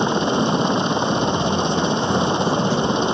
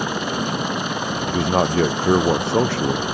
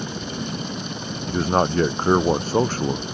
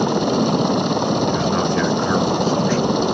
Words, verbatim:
does not yet care what function